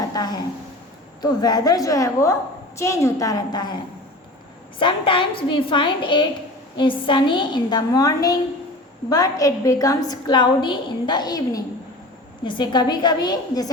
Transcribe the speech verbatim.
आता है, तो वेदर जो है वो चेंज होता रहता है। Sometimes we find it is Sunny in the morning but it becomes cloudy in the evening. जैसे कभी कभी जैसे